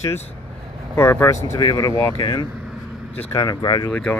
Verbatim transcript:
for a person to be able to walk in, just kind of gradually going